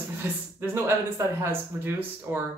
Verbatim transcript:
This, there's no evidence that it has reduced or